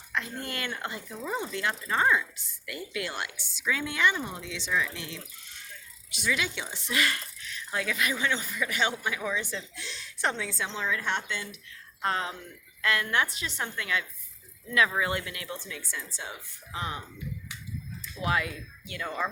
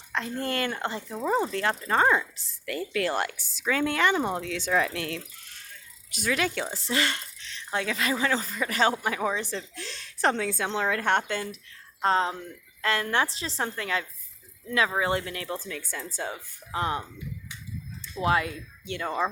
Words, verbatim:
I mean, like, the world would be up in arms. They'd be, like, screaming animal abuser at me, which is ridiculous. Like, if I went over to help my horse, if something similar had happened. Um, and that's just something I've never really been able to make sense of. Um, why, you know, our